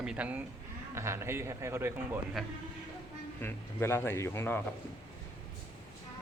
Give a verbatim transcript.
มีทั้งอาหารให้ให้เขาด้วยข้างบนฮะเวลาใส่อยู่ข้างนอกครับ